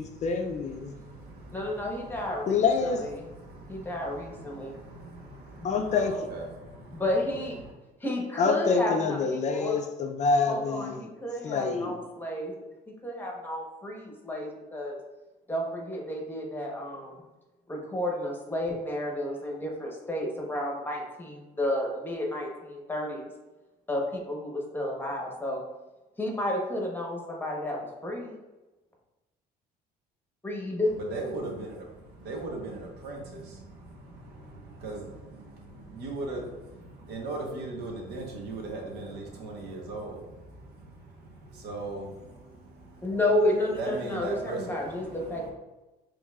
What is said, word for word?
seventies. No, no, no, he died recently. Last, he died recently. I'm thinking. But he he could I'm thinking have of the last surviving He could slave. have known slaves. He could have known freed slaves because don't forget they did that um recording of slave narratives in different states around the nineteen the mid nineteen thirties of people who were still alive. So he might have could have known somebody that was free. Freed. But they would have been they would have been an apprentice. Because you would have, in order for you to do an indenture, you would have had to been at least twenty years old. So no, it doesn't. No, no, it's about just the fact